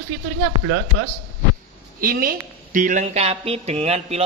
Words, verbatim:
Fiturnya belas bos, ini dilengkapi dengan pilot